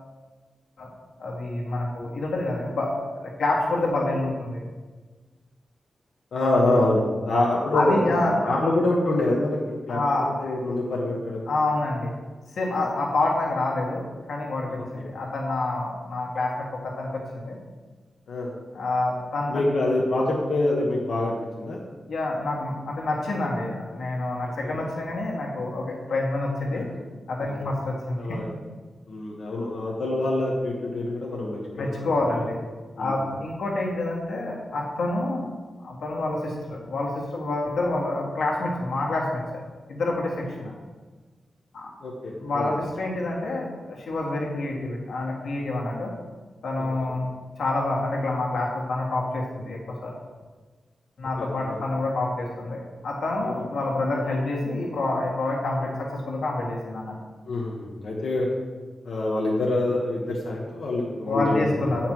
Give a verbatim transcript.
అది మనకు ఇది ఉంటది కదా! బ క్లాప్స్ కొడితే బల్లెలు ఉంటుంది. ఆ! ఆ! అవును. ఆ! అప్పుడు అది ఆ! కార్‌లో గూడా ఉంటుండే గదా! మనకి ఆ! క్లాప్స్ కొడితే ముందుకు పరిగెట్టడం. ఆ! అవునండి. సేమ్ ఆ ఆ థాట్ నాకు రాలేదు. కానీ ఓకే. వాడికొచ్చింది. అతను నా నా క్లాస్‌మేట్ ఒకతనికొచ్చింది. ఆ! ఆహ్, తనతోని మీకు అది ప్రాజెక్ట్ అది మీకు బాగా అనిపిచ్చిందా? యాహ్! నాకు అంటే నచ్చిందండి. నేను నాకు ఓకే. సెకండొచ్చినా గానీ నాకు ఓకే. ప్రయత్నం నచ్చింది. అతనికి ఫస్టొచ్చింది. అలాగా. హ్మ్. అవును. అవతల వాళ్ళ క్రియేటివిటీని గూడా మనం మెచ్చుకోవాలసలు. మెచ్చుకోవాలండి. ఆహ్, హ్మ్. ఇంకోటేంటిదంటే అతను, అతను వాళ్ళ సిస్టర్, వాళ్ళ సిస్టర్ వాళ్ళిద్దరు వాళ్ళ క్లాస్‌మేట్స్ మా క్లాస్‌మేట్సే. ఇద్దరు ఒకటే సెక్షన్. ఆ! ఓకే. ఆ! వాళ్ళ సిస్టర్ ఏంటిదంటే షీ వాస్ వెరీ క్రియేటివ్ ఆమె క్రియేటివ్ అన్నట్టు. తను ఆహా! చాలా బా అంటే ఇట్లా మా క్లాస్‌లో తను టాప్ చేస్తుంది ఎక్కువ సార్లు. ఓకే. నాతో పాటు ఆ! తను గూడా టాప్ చేస్తుంది. అతను హుహు. వాళ్ళ బ్రదర్‌కి హెల్ప్ జేసి ఈ ప్రా ఈ ప్రాజెక్ట్ కంప్లీట్ సక్సెస్‌ఫుల్‌గా కంప్లీట్ చేసిండన్నట్టు. హుహుహు. అయితే ఆహ్, వాళ్ళిద్దరు ఇద్దరి సాయంతో వాళ్ళు వాళ్ళు ముందుకు జేసుకున్నారు.